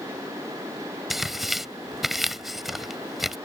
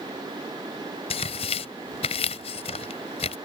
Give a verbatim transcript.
(no speech)